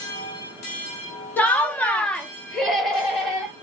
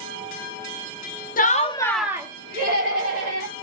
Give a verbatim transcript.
(no speech)